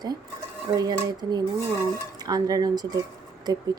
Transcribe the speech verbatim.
రొయ్యలు అయితే నేను ఆంధ్ర నుంచి తె తెప్పించుకున్నాను